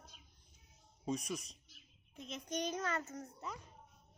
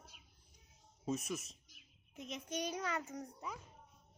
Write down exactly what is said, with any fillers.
Huysuz. Gösterelim altımızda.